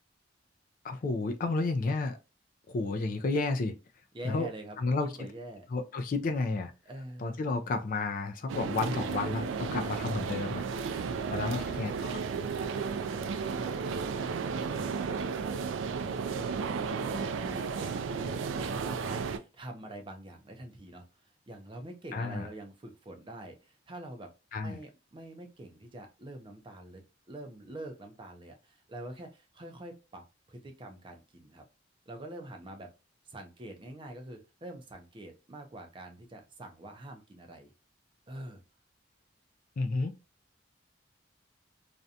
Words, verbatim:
โอ้โฮ อ้าว แล้วอย่างเงี้ย โอ้โฮ อย่างงี้ก็แย่สิ แย่แล้วตอนนั้น เลยครับ เรพูาคดไปิ ด แย่ เรา เราคิดยังไงอะ เตอนออ ที่เรากลับมาสักแบบวัน สอง วัน แล้วเรากลับมาทำเหมือนเดิม แล้วไง? ทำอะไรบางอย่างได้ทันทีเนาะ อย่างเราไม่เก่งออะไร เราา ยังฝึกฝนได้ ถ้าเราแบบใชไม่ ่ ไม่ ไม่เก่งที่จะเริ่มน้ำตาลเลย เริ่ม เลิกน้ำตาลเลยอะ เราก็แค่ค่อย ๆ ปรับพฤติกรรมการกินครับ เราก็เริ่มหันมาแบบสังเกตง่าย ๆ ก็คือเริ่มสังเกตมากกว่าการที่จะสั่งว่าห้ามกินอะไร เออ อือฮึ